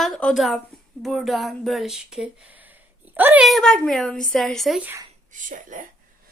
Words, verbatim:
Odam buradan böyle şekil. Oraya bakmayalım istersek. Şöyle.